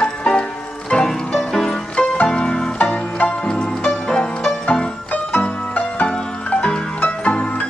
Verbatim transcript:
(no speech)